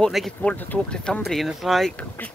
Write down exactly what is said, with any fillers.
They just wanted to talk to somebody, and it's like,